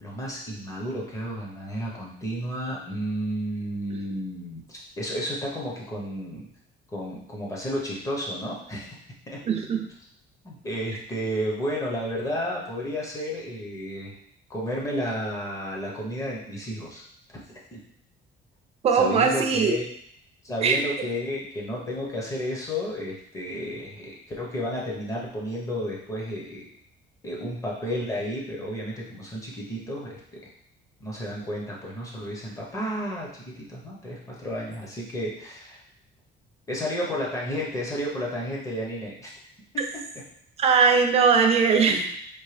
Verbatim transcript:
Lo más inmaduro que hago de manera continua, mm, eso, eso está como que con, con- como para hacerlo chistoso, ¿no? Este, bueno, la verdad podría ser eh, comerme la, la comida de mis hijos, ¿Cómo sabiendo así? que, sabiendo que, que no tengo que hacer eso, este, creo que van a terminar poniendo después eh, eh, un papel de ahí, pero obviamente como son chiquititos, este, no se dan cuenta, pues no solo dicen papá, chiquititos, ¿no? Tres, cuatro años, así que he salido por la tangente, he salido por la tangente, Janine. Ay, no, Daniel.